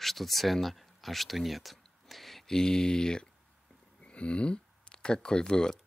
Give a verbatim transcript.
что ценно, а что нет. И м-м, какой вывод?